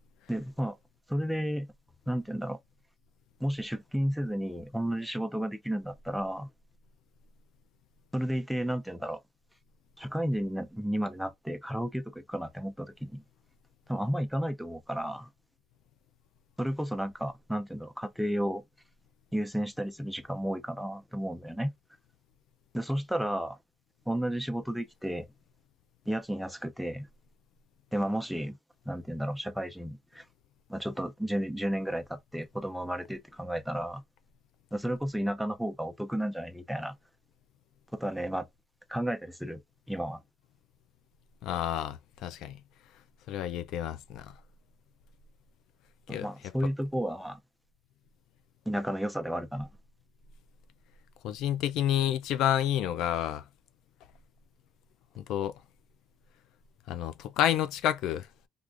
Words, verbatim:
で、まあ、それで、なんて言うんだろう。もし出勤せずに同じ仕事ができるんだったら、それでいて、なんて言うんだろう。社会人になにまでなってカラオケとか行くかなって思った時に、多分あんま行かないと思うから、それこそなんか、なんて言うんだろう、家庭を優先したりする時間も多いかなって思うんだよね。で、そしたら、同じ仕事できて、家賃安くて、で、まあもし、なんて言うんだろう、社会人、まあちょっとじゅうねん、じゅうねんぐらい経って子供生まれてって考えたら、それこそ田舎の方がお得なんじゃないみたいなことはね、まあ考えたりする、今は。ああ、確かに。それは言えてますな。けど、まあやっぱそういうとこは、田舎の良さではあるかな。個人的に一番いいのが、本当あの、都会の近く